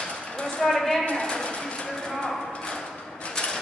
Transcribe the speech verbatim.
We'll start again now.